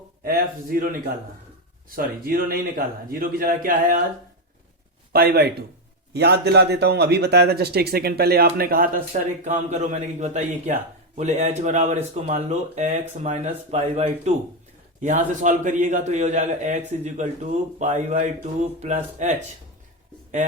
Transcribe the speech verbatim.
F zero निकालना, sorry zero नहीं निकालना, जीरो की जगह क्या है आज पाई बाई टू। याद दिला देता हूं, अभी बताया था जस्ट एक सेकंड पहले, आपने कहा था सर एक काम करो, मैंने बताइए क्या, बोले एच बराबर इसको मान लो x minus pi by two, यहां से सॉल्व करिएगा तो ये हो जाएगा x is equal to pi by two plus H,